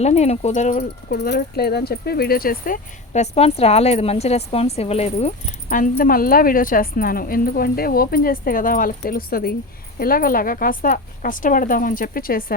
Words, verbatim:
అలా నేను కుదర కుదరట్లేదు అని చెప్పి వీడియో చేస్తే రెస్పాన్స్ రాలేదు, మంచి రెస్పాన్స్ ఇవ్వలేదు. అంతే మళ్ళీ వీడియో చేస్తున్నాను. ఎందుకంటే ఓపెన్ చేస్తే కదా వాళ్ళకి తెలుస్తుంది. ఎలాగలాగా కాస్త కష్టపడదామని చెప్పి చేశాను.